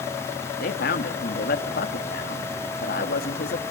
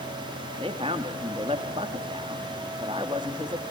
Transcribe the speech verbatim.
They found it in the left pocket, but I wasn't his